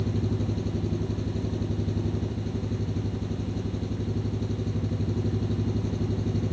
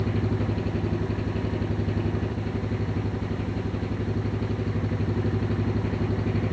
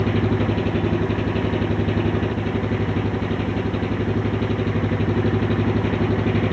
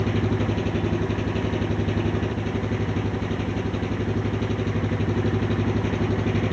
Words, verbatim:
(no speech)